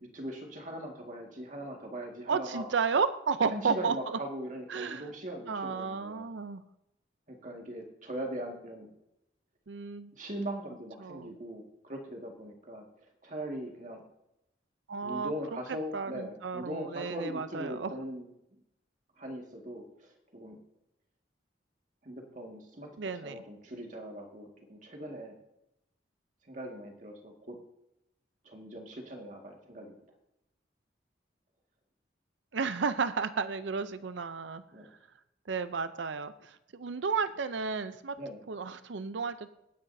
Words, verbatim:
유튜브 쇼츠 하나만 더 봐야지, 하나만 더 봐야지 어 하다가 진짜요? 한 시간이 막 가고 이러니까 이동 시간을 놓치는 거예요. 아. 그러니까 이게 저에 대한 이런 음. 실망감도 막 그쵸. 생기고 그렇게 되다 보니까 차라리 그냥 아 운동을 가서 그렇겠다 네 운동을 진짜로. 네네 가서 유튜브를 맞아요. 보는 한이 있어도 조금 핸드폰, 스마트폰 사용을 네네. 좀 줄이자라고 좀 최근에 생각이 많이 들어서 곧 점점 실천해 나갈 생각입니다. 네 그러시구나. 네. 네 맞아요. 저 운동할 때는 네. 스마트폰 아 저 운동할 때